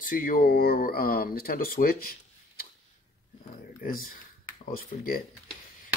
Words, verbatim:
to your um, Nintendo Switch. Uh, there it is. I always forget.